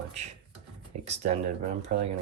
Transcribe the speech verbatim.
much extended, but I'm probably gonna